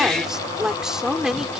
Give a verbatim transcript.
Like so many